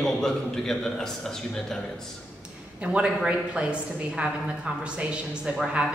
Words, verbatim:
all working together as, as humanitarians. And what a great place to be having the conversations that we're having.